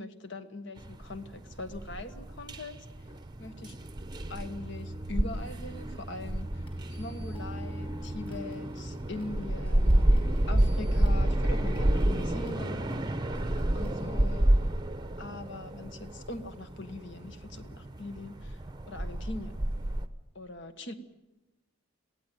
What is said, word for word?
möchte, dann in welchem Kontext? Weil so Reisenkontext möchte ich eigentlich überall hin, vor allem Mongolei, Tibet, Indien, Afrika, ich würde auch gerne nach Neuseeland und so. Aber wenn es jetzt, und auch nach Bolivien, ich würde so nach Bolivien oder Argentinien oder Chile.